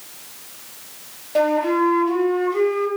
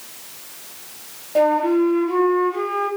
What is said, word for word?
(no speech)